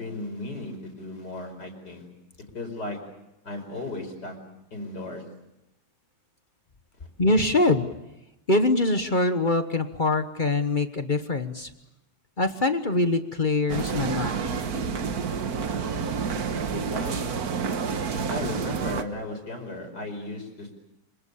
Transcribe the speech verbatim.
been meaning to do more hiking. It feels like I'm always stuck indoors. You should. Even just a short walk in a park can make a difference. I find it really clears my mind. Exactly. I remember when I was younger, I used to